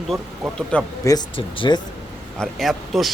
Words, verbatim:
সুন্দর, কতটা best dress আর এত